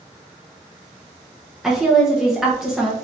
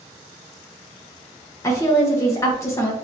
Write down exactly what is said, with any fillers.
I feel as if he's up to something.